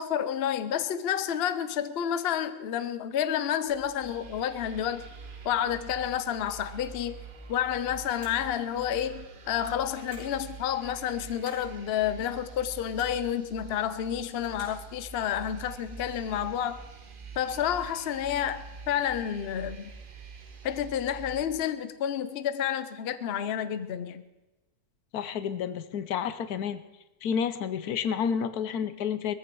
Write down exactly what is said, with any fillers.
اوفر اونلاين، بس في نفس الوقت مش هتكون مثلا لما غير لما انزل مثلا وجها لوجه واقعد اتكلم مثلا مع صاحبتي واعمل مثلا معاها اللي هو ايه، آه خلاص احنا بقينا صحاب مثلا، مش مجرد آه بناخد كورس اونلاين وانتي ما تعرفينيش وانا ما اعرفكيش فهنخاف نتكلم مع بعض. فبصراحة حاسة ان هي فعلا آه، حتة ان احنا ننزل بتكون مفيدة فعلا في حاجات معينة جدا يعني. صح جدا، بس انت عارفه كمان في ناس ما بيفرقش معاهم النقطه اللي احنا بنتكلم فيها